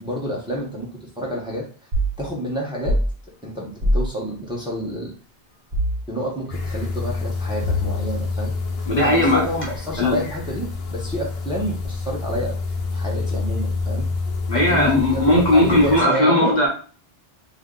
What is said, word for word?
برضو الافلام انت ممكن تتفرج على حاجات تاخد منها حاجات، انت بتوصل بتوصل لنقط ممكن تخليك تغير حاجات في حياتك معينه، فاهم؟ ودي حقيقه ما اثرش عليا في الحته دي، بس في افلام اثرت عليا في حياتي عموما، فاهم؟ ما هي ممكن ممكن تكون افلام واخده